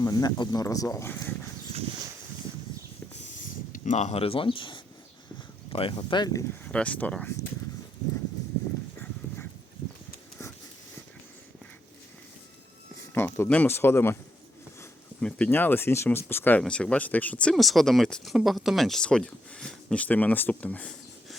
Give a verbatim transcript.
неодноразово. На горизонті той готель і ресторан. О, одними сходами ми піднялись, іншими спускаємося. Як бачите, якщо цими сходами, тут набагато менше сходів, ніж тими наступними.